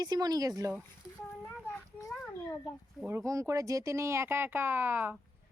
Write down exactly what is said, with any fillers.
পিসিমণি গেছিল, ওরকম করে যেতে নেই একা একা,